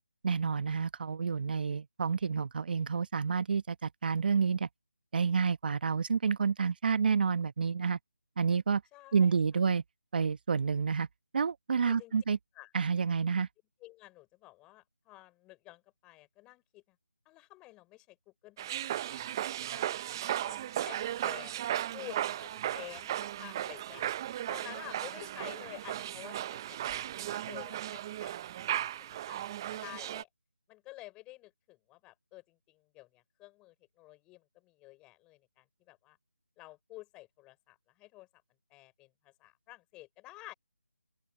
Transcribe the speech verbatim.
แน่นอนนะคะเขาอยู่ในท้องถิ่นของเขาเองเขาสามารถที่จะจัดการเรื่องนี้เนี่ยได้ง่ายกว่าเราซึ่งเป็นคนต่างชาติแน่นอนแบบนี้นะคะอันนี้ก็ใช่ยินดีค่ะด้วยไปส่วนหนึ่งนะคะแล้วเวลาเอาจคุณไปริงๆค่ะ อะยังไงนะคะจริงๆอะหนูจะบอกว่าพอนึกย้อนกลับไปอะก็นั่งคิดนะอ้าวแล้วทำไมเราไม่ใช้กูเกิลภาษาอังกฤษล่ะเออแล้วก็ดูในอินเทอร์เน็ตบ้างอะไรอย่างเงี้ยตอนนั้นน่ะไม่ได้ใช้เลยอาจจะเพราะว่าเราอยู่ต่างประเทศด้วยอะไรอย่างเงี้ยใช่แหละมันก็เลยไม่ได้นึกถึงว่าแบบเออจริงๆเดี๋ยวเนี้ยเครื่องมือเทคโนโลยีมันก็มีเยอะแยะเลยในการที่แบบว่าเราพูดใส่โทรศัพท์แล้วให้โทรศัพท์มันแปลเป็นภาษาฝรั่งเศสก็ได้